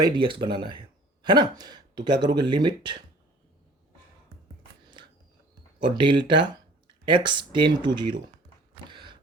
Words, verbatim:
Y D x बनाना है, है ना। तो क्या करोगे, लिमिट और delta x ten to zero,